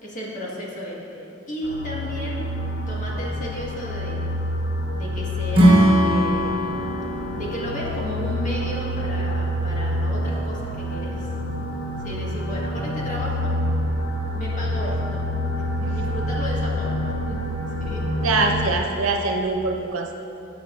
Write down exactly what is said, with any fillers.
es el proceso este. Y también tómate en serio eso de, de que sea, de, de que lo ves como un medio para, para otras cosas que querés. Sí, decir, bueno, con este trabajo me pago esto. Disfrutarlo de esa forma. Sí. Gracias, gracias Lu por tu consejo.